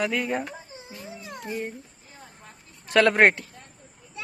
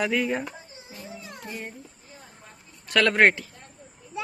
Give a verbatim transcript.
అదిగా సెలబ్రిటీ